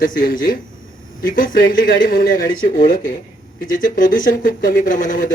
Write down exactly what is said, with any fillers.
CNG eco friendly गाडी म्हणून या गाडीची ओळख आहे की ज्याचे प्रदूषण खूप कमी प्रमाणामध्ये